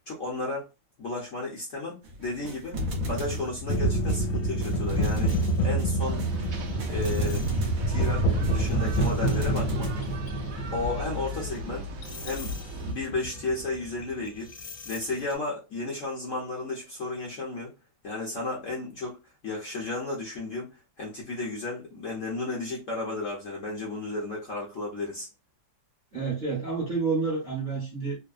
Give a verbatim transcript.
çok onlara bulaşmanı istemem. Dediğin gibi bagaj konusunda gerçekten sıkıntı yaşatıyorlar. Yani en son e, T-Roc dışındaki modellere bakma. O hem orta segment hem bir nokta beş T S I yüz elli beygir. D S G ama yeni şanzımanlarında hiçbir sorun yaşanmıyor. Yani sana en çok yakışacağını da düşündüğüm, hem tipi de güzel, memnun edecek bir arabadır abi seni. Bence bunun üzerinde karar kılabiliriz. Evet evet, ama tabii onlar, hani ben şimdi